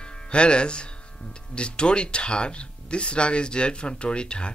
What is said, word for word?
Whereas the Tori Thar, this rag is derived from Tori Thar,